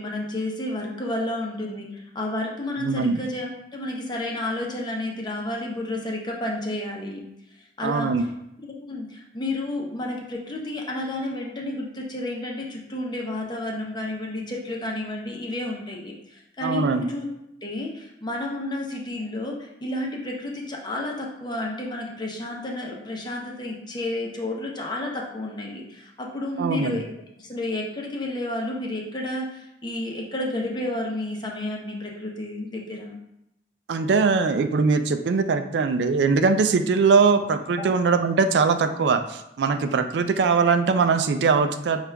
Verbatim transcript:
మనం చేసే వర్క్ వల్ల ఉంటుంది. ఆ వర్క్ మనం సరిగ్గా అవునండి. చేయాలంటే మనకి సరైన ఆలోచనలనేది రావాలి. బుర్ర సరిగ్గా పనిచేయాలి. అలా అవునండి. ఇప్పుడు మీరు మనకి ప్రకృతి అనగానే వెంటనే గుర్తొచ్చేదేంటంటే చుట్టూ ఉండే వాతావరణం కానివ్వండి, చెట్లు కానివ్వండి ఇవే ఉంటాయి. కానీ ఇప్పుడు అవునండి. చూసుకుంటే మనమున్న సిటీల్లో ఇలాంటి ప్రకృతి చాలా తక్కువ. అంటే మనకి ప్రశాంతన ప్రశాంతత ఇచ్చే చోట్లు చాలా తక్కువున్నాయి. అప్పుడు మీరు అవునండి. అసలు ఎక్కడికి వెళ్ళేవాళ్ళు? మీరు ఎక్కడ ఈ ఎక్కడ గడిపేవారు మీ సమయాన్ని ప్రకృతి దగ్గర? అంటే ఇప్పుడు మీరు చెప్పింది కరెక్టే అండి. ఎందుకంటే సిటీల్లో ప్రకృతి ఉండడం అంటే చాలా తక్కువ. మనకి ప్రకృతి కావాలంటే మనం సిటీ ఔట్‌స్కట్